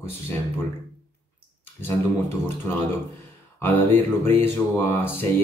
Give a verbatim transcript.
questo sample. Mi sento molto fortunato ad averlo preso a sei